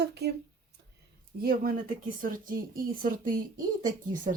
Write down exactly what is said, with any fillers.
Є в мене такі сорти, і сорти, і такі сорти.